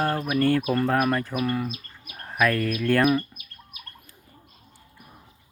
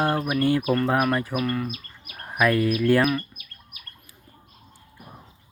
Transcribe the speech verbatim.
วันนี้ผมพามาชมไห่เลี้ยง